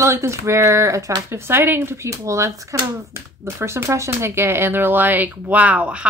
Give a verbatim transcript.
like this rare, attractive sighting to people. That's kind of the first impression they get, and they're like, wow, how